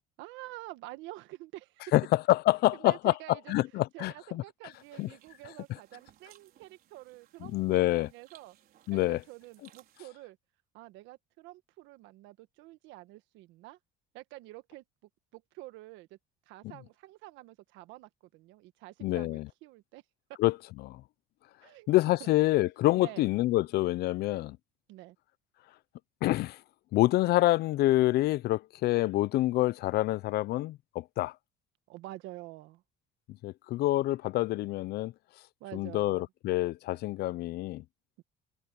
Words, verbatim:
아 아니요. 근데 근데 제가 이제 제가 생각하기에 미국에서 가장 센 캐릭터를 트럼프를 네. 향해서 약간 네. 저는 목표를 '아 내가 트럼프를 만나도 쫄지 않을 수 있나?' 약간 이렇게 목 목표를 이제 가상 음. 상상하면서 잡아 놨거든요, 이 자신감을 네. 키울 때. 그렇죠. 근데 그래서 사실 그런 것도 네. 있는 거죠. 왜냐하면 네. 모든 사람들이 그렇게 모든 걸 잘하는 사람은 없다. 어 맞아요. 이제 그거를 받아들이면은 좀 더 맞아요. 이렇게 자신감이